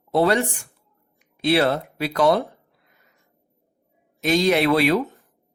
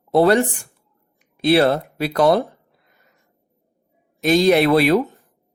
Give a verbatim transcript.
Vowels here we call A E I O U,